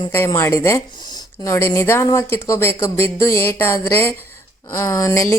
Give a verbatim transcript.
ತೆಂಗಿನಕಾಯಿ ಮಾಡಿದೆ ನೋಡಿ. ನಿಧಾನವಾಗಿ ಕಿತ್ಕೋಬೇಕು, ಬಿದ್ದು ಏಟಾದರೆ ನೆಲ್ಲಿ